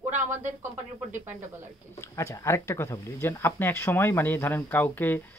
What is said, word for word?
ওরা আমাদের কোম্পানির উপর ডিপেন্ডেবল আর কি। আচ্ছা আরেকটা কথা বলি, যে আপনি এক সময় মানে ধরেন কাউকে